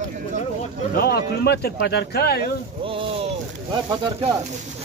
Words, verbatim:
لا كل ما تبادر كايو. اه بدر كاي.